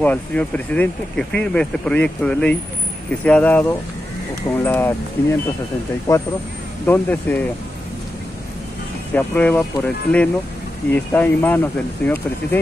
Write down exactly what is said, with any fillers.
Al señor presidente que firme este proyecto de ley que se ha dado con la quinientos sesenta y cuatro, donde se, se aprueba por el Pleno y está en manos del señor presidente.